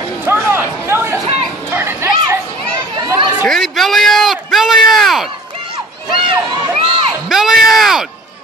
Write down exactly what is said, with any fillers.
Turn on! Belly out! Turn it! That's it! Kenny, belly out! Belly out! Belly out!